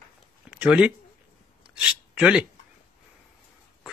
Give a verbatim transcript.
Jolie, Shh, Jolie.